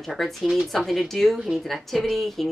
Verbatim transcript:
Shepherds, he needs something to do, he needs an activity, he needs